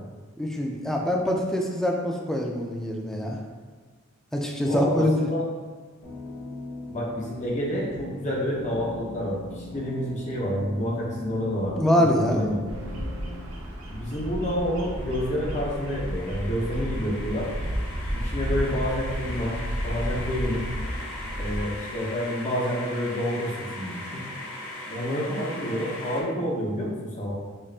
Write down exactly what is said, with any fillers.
Üçü, ya ben patates kızartması koyarım bunun yerine ya. Açıkçası aperatif. Bak bizim Ege'de çok güzel böyle kahvaltılıklar var. Pişik dediğimiz bir şey var. Muhakkak sizin orada da var. Var ya. Bizim burada ama onu gözleme tarzında yapıyor. Yani gözleme gibi yapıyorlar. İçine böyle baharat koyuyorlar. Bazen koyuyorlar. Ee, işte yani bazen böyle doğru sosu. Onları kapatıyor. Harika oluyor biliyor musun sağ ol?